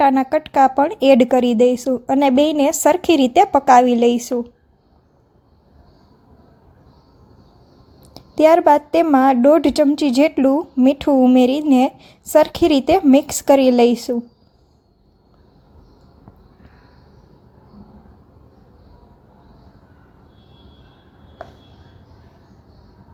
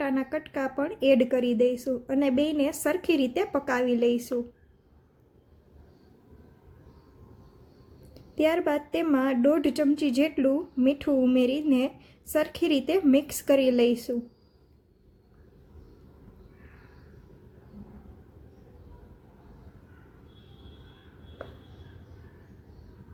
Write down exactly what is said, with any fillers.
બટાટાના કટકા પણ એડ કરી દઈશું અને બેયને સરખી રીતે પકાવી લઈશું। ત્યારબાદ તેમાં દોઢ ચમચી જેટલું મીઠું ઉમેરીને સરખી રીતે મિક્સ કરી લઈશું।